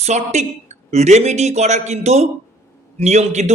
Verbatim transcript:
সঠিক রেমেডি করার কিন্তু নিয়ম কিন্তু